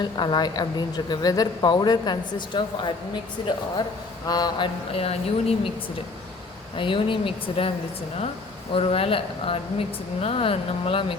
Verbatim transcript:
alloy அப்படின்றது whether powder consists of admixed or uh, uh, unimixed uh, unimixed இருந்துச்சுன்னா ஒருவேளை admixedனா நம்மலாம்